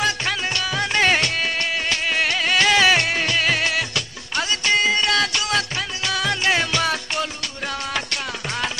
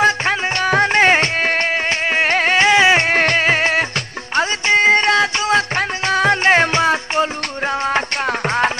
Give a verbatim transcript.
अग तेरा तू अखन गाने माँ कोलू रवा कहान